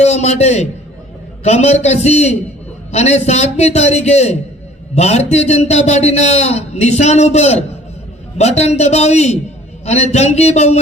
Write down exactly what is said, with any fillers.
માટે કમર કસી અને સાતમી તારીખે ભારતીય જનતા પાર્ટીના નિશાન ઉપર બટન દબાવી અને જંગી બહુમતી